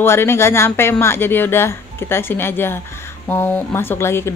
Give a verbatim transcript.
Keluar ini nggak nyampe emak, jadi udah kita sini aja. Mau masuk lagi ke